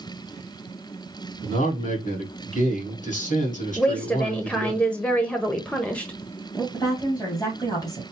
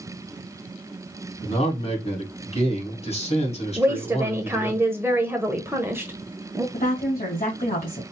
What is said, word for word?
Non-magnetic gain descends in a straight line. Waste of any kind is very heavily punished. Well, the bathrooms are exactly opposite.